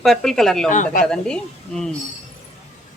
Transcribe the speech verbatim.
Purple colour లో ఉంటది కదండి.